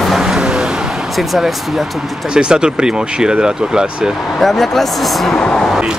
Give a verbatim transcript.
fatto senza aver studiato in dettaglio. Sei stato il primo a uscire della tua classe? Della mia classe sì.